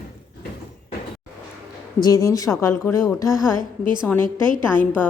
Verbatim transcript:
যেদিন সকাল করে ওঠা হয় বেশ অনেকটাই টাইম পাওয়া